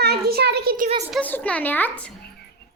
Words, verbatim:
माझी शाळा किती वाजता सुटणार आहे आज?